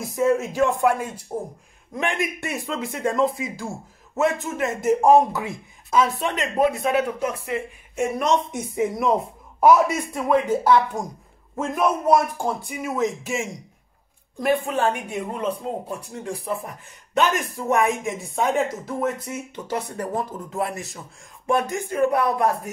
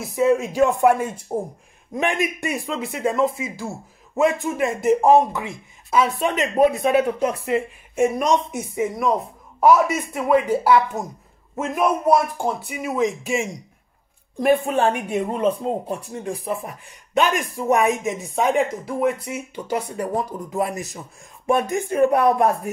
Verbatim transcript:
He say he get orphanage home. Many things wey be say they no fit do. Where children they hungry. And Sunday Igboho decided to talk say enough is enough. All these things where they happen, we no want continue again. May Fulani they rule us, may we continue to suffer. That is why they decided to do it to talk say they want Oduduwa nation. But this Yoruba Obas,